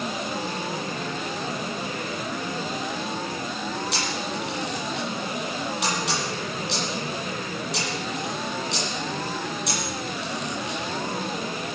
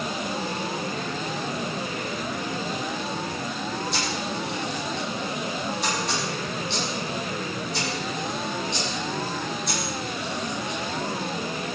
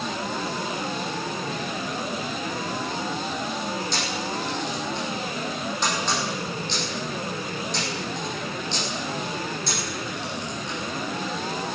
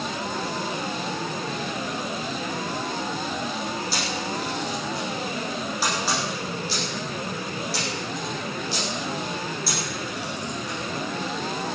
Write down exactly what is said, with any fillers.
(no speech)